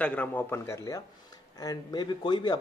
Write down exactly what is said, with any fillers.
Instagram open कर लिया and may be कोई भी